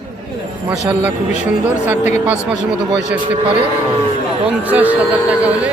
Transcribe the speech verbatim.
মাশাআল্লাহ খুবই সুন্দর, চার থেকে পাঁচ মাসের মতো বয়স আসতে পারে। পঞ্চাশ হাজার টাকা হলে